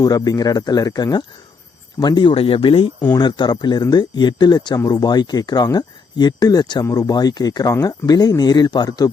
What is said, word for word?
அப்படிங்கிற இடத்துல இருக்காங்க. வண்டியுடைய விலை ஓனர் தரப்பிலிருந்து எட்டு லட்சம் ரூபாய் கேட்குறாங்க. எட்டு லட்சம் ரூபாய் கேட்குறாங்க. விலை நேரில் பார்த்து